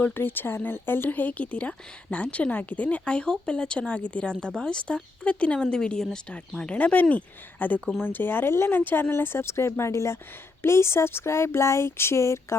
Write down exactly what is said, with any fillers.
Poultry channel ಎಲ್ಲರೂ ಹೇಗಿದ್ದೀರಾ? ನಾನು ಚೆನ್ನಾಗಿದ್ದೇನೆ. ಐ ಹೋಪ್ ಎಲ್ಲ ಚೆನ್ನಾಗಿದ್ದೀರಾ ಅಂತ ಭಾವಿಸ್ತಾ ಇವತ್ತಿನ ಒಂದು ವಿಡಿಯೋನ ಸ್ಟಾರ್ಟ್ ಮಾಡೋಣ ಬನ್ನಿ. ಅದಕ್ಕೂ ಮುಂಚೆ ಯಾರೆಲ್ಲ ನನ್ನ ಚಾನಲ್ನ ಸಬ್ಸ್ಕ್ರೈಬ್ ಮಾಡಿಲ್ಲ ಪ್ಲೀಸ್ ಸಬ್ಸ್ಕ್ರೈಬ್, ಲೈಕ್, ಶೇರ್,